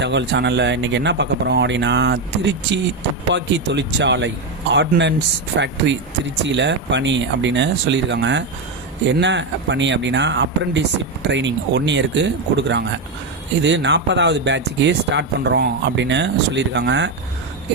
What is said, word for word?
தகவல் சேனலில் இன்றைக்கி என்ன பார்க்க போகிறோம் அப்படின்னா, திருச்சி துப்பாக்கி தொழிற்சாலை ஆர்டினன்ஸ் ஃபேக்ட்ரி திருச்சியில் பணி அப்படின்னு சொல்லியிருக்காங்க. என்ன பணி அப்படின்னா, அப்ரெண்டிஸ்ஷிப் ட்ரைனிங் ஒன் இயருக்கு கொடுக்குறாங்க. இது நாற்பதாவது பேட்சுக்கு ஸ்டார்ட் பண்ணுறோம் அப்படின்னு சொல்லியிருக்காங்க.